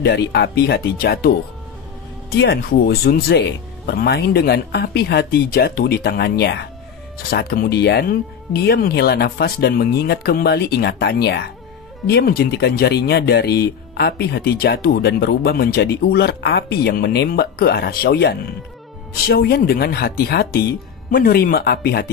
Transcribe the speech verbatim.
dari api hati jatuh. Tianhuo Zunze bermain dengan api hati jatuh di tangannya. Sesaat kemudian, dia menghela nafas dan mengingat kembali ingatannya. Dia menjentikan jarinya dari api hati jatuh dan berubah menjadi ular api yang menembak ke arah Xiaoyan. Xiaoyan dengan hati-hati menerima api hati